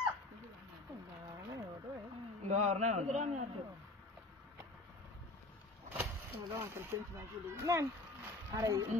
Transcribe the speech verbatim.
Dorna. Nah, hari